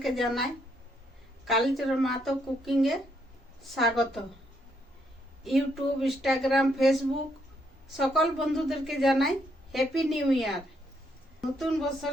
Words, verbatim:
কে জানাই কালীচরণ মাহাতো কুকিংয়ে স্বাগত। YouTube, Instagram, Facebook সকল বন্ধুদেরকে জানাই হ্যাপি নিউ ইয়ার। নতুন বছর